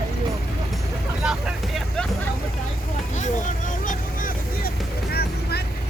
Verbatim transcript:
เราเสียเราไม่ใช้ขวดอยู่